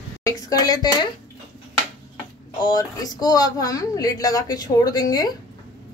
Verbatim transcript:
mix कर लेते हैं और इसको अब हम लिड लगा के छोड़ देंगे